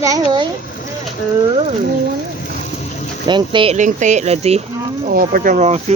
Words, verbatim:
ได้เฮ้ยเออเล็งเตะเล็งเตะเลยสิโอ้ประจำลองซื้อ